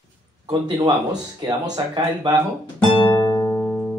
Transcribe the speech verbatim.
Continuamos, quedamos acá en bajo.